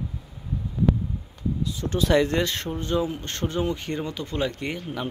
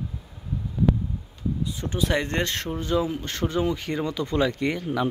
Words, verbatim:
ছোট সাইজের সূর্য সূর্যমুখীর মতো ফুল আর কি নাম